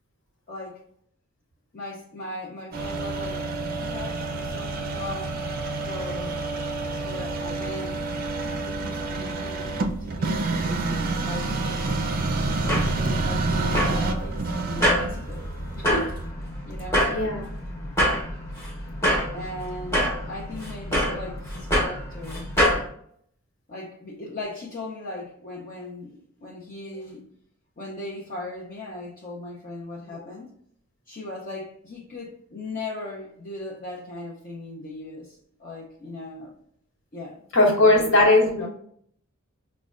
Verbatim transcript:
Like my my my friend was like, you know? Yeah. And I think maybe like his character, like like he told me like when when when he when they fired me and I told my friend what happened, she was like he could never do that, that kind of thing in the U S. Like you know, yeah. Of course, that is